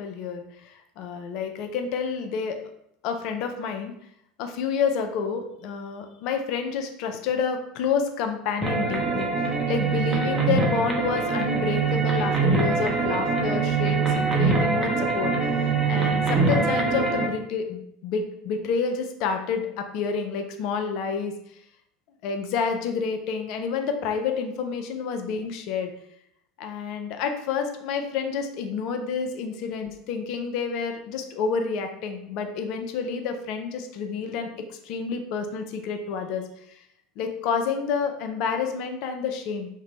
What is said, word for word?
here. Uh, like I can tell they a friend of mine a few years ago, uh, my friend just trusted a close companion deeply, like believing their bond was unbreakable after years of laughter, shared secret, and even support. And subtle signs of the betray- bet- betrayal just started appearing, like small lies, exaggerating, and even the private information was being shared. And at first, my friend just ignored these incidents, thinking they were just overreacting. But eventually, the friend just revealed an extremely personal secret to others, like causing the embarrassment and the shame.